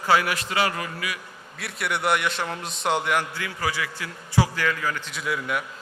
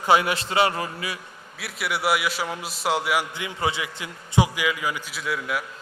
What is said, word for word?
kaynaştıran rolünü bir kere daha yaşamamızı sağlayan Dream Project'in çok değerli yöneticilerine,